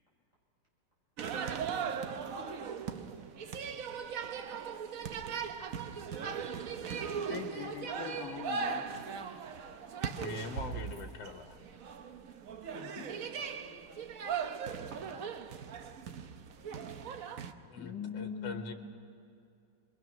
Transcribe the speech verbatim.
Essayez de regarder quand on vous donne la balle avant de, avant de dribbler. Regardez. Sur la touche. Et les dés. Qui va la Oh là.